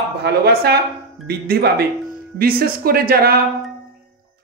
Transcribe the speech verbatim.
ভালোবাসা বৃদ্ধি পাবে। বিশেষ করে যারা